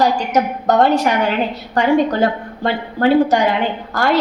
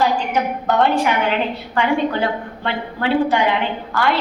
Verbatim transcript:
திட்டம் பவானி சாகர் அணை, பரம்பிக்குளம், மண் மணிமுத்தாறு அணை, ஆழி